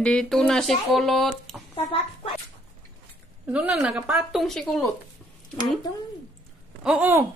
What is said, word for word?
Dito na si Kulot. Doon na, nakapatong si Kulot. Hmm? Oo.